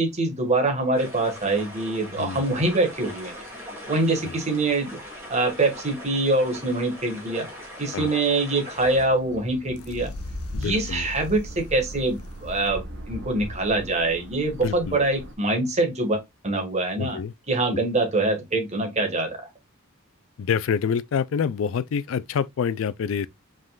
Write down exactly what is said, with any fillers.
ये चीज़ दोबारा हमारे पास आएगी, तो हम हुँ। वहीं बैठे हुए हैं। वहीं जैसे किसी ने अ, पेप्सी पी और उसने वहीं फेंक दिया, किसी हाँ, ने ये खाया वो वहीं फेंक दिया। इस बिल्कुल, हैबिट से कैसे अ, इनको निकाला जाए? ये बहुत बिल्कुल। बड़ा एक माइंडसेट जो बना हुआ है हुँ, ना, हुँ। कि हाँ, गंदा तो है तो फेंक दो ना, क्या जा रहा है? डेफ़िनिटली मुझे लगता है आपने ना बहुत ही एक अच्छा पॉइंट यहाँ पे रेज़